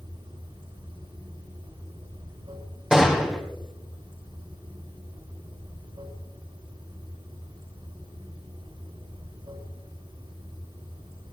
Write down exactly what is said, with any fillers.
(no speech)